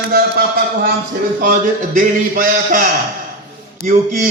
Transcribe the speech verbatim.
पापा को हम सेवन थाउजेंड दे नहीं पाया था क्योंकि